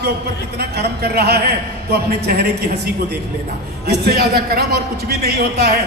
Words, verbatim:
के ऊपर कितना कर्म कर रहा है तो अपने चेहरे की हंसी को देख लेना, इससे ज्यादा कर्म और कुछ भी नहीं होता है।